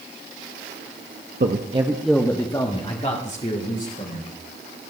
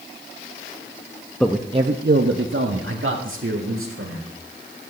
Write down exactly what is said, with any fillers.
But with every ill that befell me, I got the spear loosed from him.